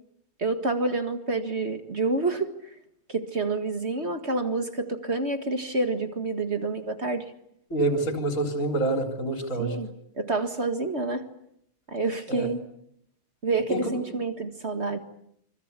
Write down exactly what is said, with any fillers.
Eu tava olhando um pé de, de uva que tinha no vizinho, aquela música tocando e aquele cheiro de comida de domingo à tarde. E aí você começou a se lembrar, né? Fica nostálgico. Sim, eu tava sozinha, né? Aí eu fiquei, É. veio aquele Inclu- sentimento de saudade.